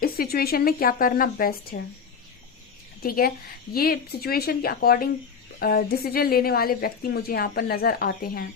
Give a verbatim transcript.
इस सिचुएशन में क्या करना बेस्ट है, ठीक है। ये सिचुएशन के अकॉर्डिंग डिसीजन लेने वाले व्यक्ति मुझे यहाँ पर नजर आते हैं।